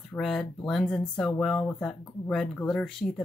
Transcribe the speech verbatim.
thread blends in so well with that red glitter sheet that